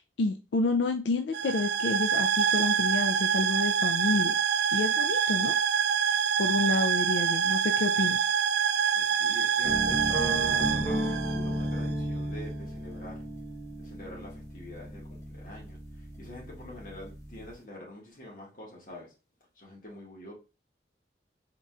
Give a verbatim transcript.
Y uno no entiende, pero es que ellos así fueron criados, es algo de familia. Y es bonito, ¿no? Por un lado, diría yo. No sé qué opinas. Pues sí, es que tenemos una, una cultura, una tradición de, de celebrar, de celebrar las festividades del cumpleaños. Y esa gente por lo general tiende a celebrar muchísimas más cosas, ¿sabes? Son gente muy bullosa,